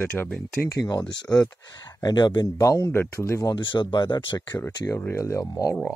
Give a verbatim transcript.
that you have been thinking on this earth, and you have been bounded to live on this earth by that security. You're really a moron.